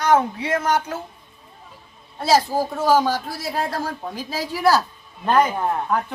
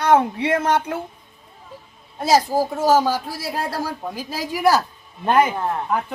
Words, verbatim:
આ ઊંઘી માટલું એટલે છોકરો આ માટલું દેખાય તો મને ભમિત નહીં જ્યું ને નહીં